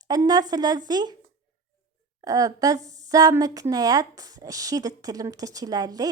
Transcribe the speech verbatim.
እና ስለዚህ በዛ ምክንያት እሺ ልትልም ትችላለች።